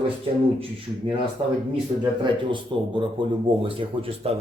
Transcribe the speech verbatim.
Розтягнути чуть-чуть, мені треба ставити місце для третього стовбура по-любому, якщо я хочу ставити